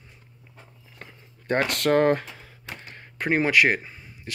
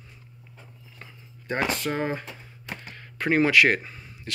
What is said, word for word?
that's uh, pretty much it.